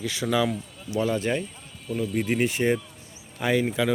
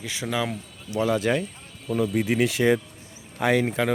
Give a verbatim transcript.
কৃষ্ণ নাম বলা যায়, কোনো বিধিনিষেধ আইন কানুন